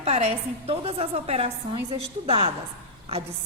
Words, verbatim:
aparecem todas as operações estudadas.